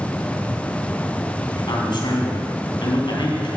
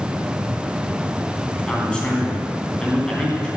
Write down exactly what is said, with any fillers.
I'm trying to, I need to